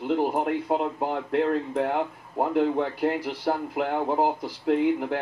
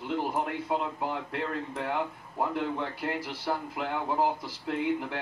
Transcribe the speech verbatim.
Little Hottie, followed by Berimbow. One to uh, Kansas Sunflower, went off the speed and about